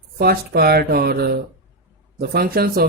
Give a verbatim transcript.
first part, or uh, the functions of